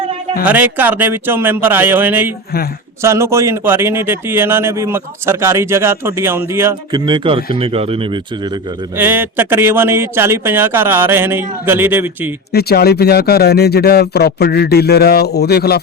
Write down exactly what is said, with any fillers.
ਹਰੇਕ ਘਰ ਦੇ ਵਿੱਚੋਂ ਮੈਂਬਰ ਆਏ ਹੋਏ ਨੇ ਜੀ। ਸਾਨੂੰ ਕੋਈ ਇਨਕੁਆਰੀ ਨਹੀਂ ਦਿੱਤੀ ਇਹਨਾਂ ਨੇ ਵੀ ਸਰਕਾਰੀ ਜਗ੍ਹਾ ਤੁਹਾਡੀ ਆਉਂਦੀ ਆ। ਕਿੰਨੇ ਘਰ ਕਿੰਨੇ ਕਰ ਰਹੇ ਨੇ ਵਿੱਚ ਜਿਹੜੇ ਕਹਿ ਰਹੇ ਨੇ? ਇਹ ਤਕਰੀਬਨ ਜੀ ਚਾਲੀ ਪੰਜਾਹ ਘਰ ਆ ਰਹੇ ਨੇ ਗਲੀ ਦੇ ਵਿੱਚ ਹੀ। ਇਹ ਚਾਲੀ ਪੰਜਾਹ ਘਰ ਆਏ ਨੇ। ਜਿਹੜਾ ਪ੍ਰਾਪਰਟੀ ਡੀਲਰ ਆ ਉਹਦੇ ਖਿਲਾਫ